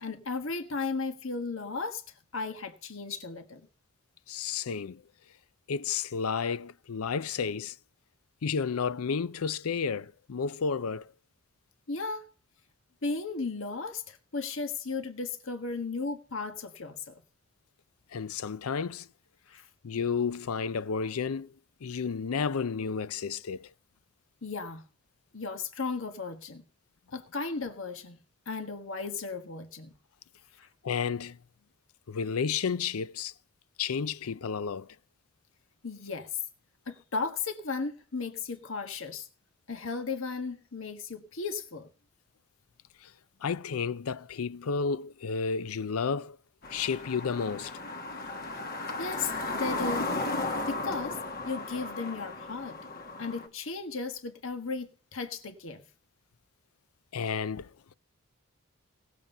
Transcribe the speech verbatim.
And every time I feel lost, I had changed a little. Same. It's like life says, you're not meant to stay here. Move forward. Yeah, being lost pushes you to discover new parts of yourself. And sometimes you find a version you never knew existed. Yeah, your stronger version, a kinder version, and a wiser version. And relationships change people a lot. Yes, a toxic one makes you cautious, a healthy one makes you peaceful. I think the people uh, you love shape you the most. Yes, they do, because you give them your heart, and it changes with every touch they give. And